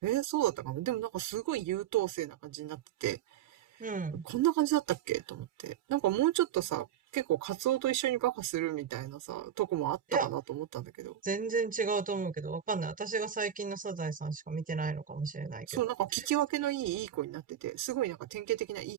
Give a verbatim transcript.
えー、そうだったかな。でもなんかすごい優等生な感じになってて、うん、こんな感じだったっけと思って。なんかもうちょっとさ、結構カツオと一緒にバカするみたいなさ、とこもあったかなと思ったんだけど。全然違うと思うけど、わかんない。私が最近のサザエさんしか見てないのかもしれないけど。そう、なんか聞き分けのいいいい子になってて、すごいなんか典型的ないい